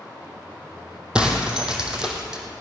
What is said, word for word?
(no speech)